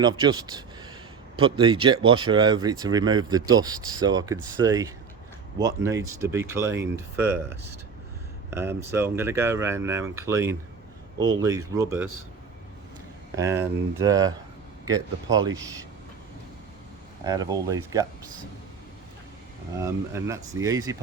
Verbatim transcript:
I've just put the jet washer over it to remove the dust so I can see what needs to be cleaned first. Um, so I'm going to go around now and clean all these rubbers and uh, get the polish out of all these gaps, um, and that's the easy part.